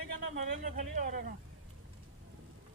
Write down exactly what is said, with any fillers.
कहना मरे में खाली और